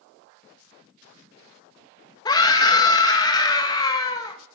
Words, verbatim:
(no speech)